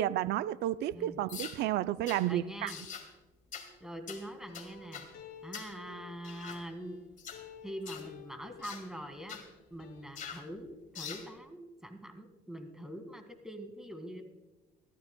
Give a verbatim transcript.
Giờ bà nói cho tôi tiếp cái phần tiếp theo là tôi phải làm gì nha. Rồi tôi nói bà nghe nè. À, khi mà mình mở xong rồi á, mình thử thử bán sản phẩm, mình thử marketing, ví dụ như